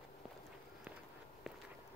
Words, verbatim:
(no speech)